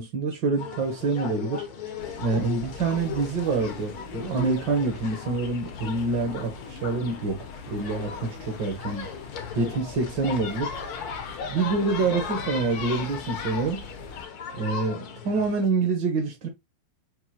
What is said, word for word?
konusunda şöyle bir tavsiyem olabilir. Ee, bir tane dizi vardı. Amerikan yapımı, sanırım ellilerde altmışlarda yok. elli altmış çok erken. yetmiş seksen olabilir. Bir burada da aratırsan eğer görebilirsin sanırım. Ee, tamamen İngilizce geliştirip